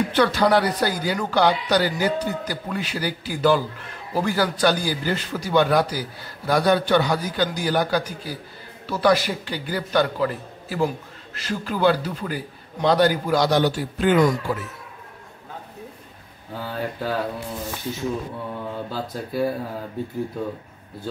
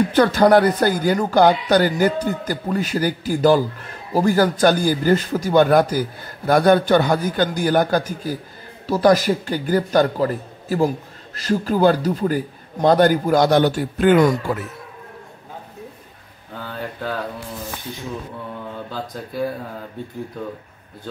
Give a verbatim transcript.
শিবচর থানার এসআই রেণুকা আক্তারের নেতৃত্বে পুলিশের একটি দল অভিযান চালিয়ে বৃহস্পতিবার রাতে রাজারচর হাজিকান্দি এলাকা থেকে তোতা শেখকে গ্রেপ্তার করে এবং শুক্রবার দুপুরে মাদারীপুর আদালতে প্রেরণ করে। একটা শিশু বাচ্চাকে বিকৃত